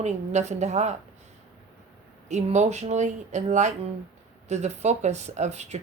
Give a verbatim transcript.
nothing to hide. Emotionally enlightened through the focus of strategic